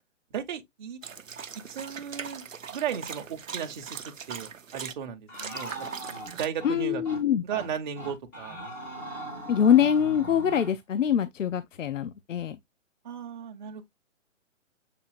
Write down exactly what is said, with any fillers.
だいたい、いいつぐらいにそのおっきな支出ってありそうなんですかね？なん大うー学入学ん。が何年後とか。よねんごぐらいですかね、今中学生なので。ああ、なる